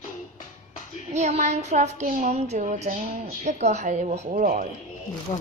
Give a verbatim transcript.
呢個 Minecraft game 我諗住會整一個系列會好耐。